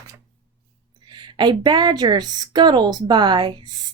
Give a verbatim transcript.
A badger scuttles by.